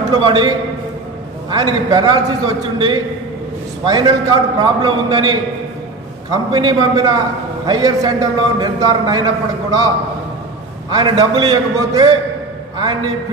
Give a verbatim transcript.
పడి ఆయనకి paralysis వచ్చిండి spinal cord problem ఉందని కంపెనీ పంపిన హైయర్ సెంటర్లో నిర్ధారణ అయినప్పటికీ కూడా ఆయన డబ్బులు ఇవ్వకపోతే ఆయన్ని